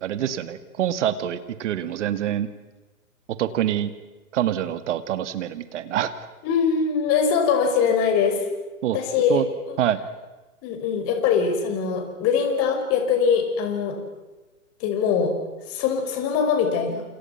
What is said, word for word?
あれですよね。コンサート行くよりも全然お得に彼女の歌を楽しめるみたいな。うーん、そうかもしれないです。そう、そ私、う、はい。うんうん、やっぱりそのグリーンが逆にあのでもうその、そのままみたいな。